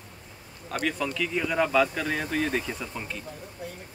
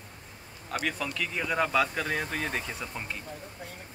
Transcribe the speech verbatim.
अब ये फंकी की अगर आप बात कर रहे हैं तो ये देखिए सर फंकी